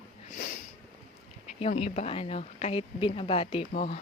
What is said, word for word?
Yung iba ano, kahit binabati mo,